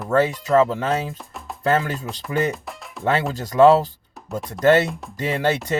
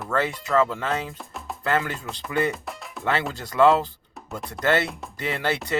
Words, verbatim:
race, tribal names, families were split, languages lost. But today, D N A tests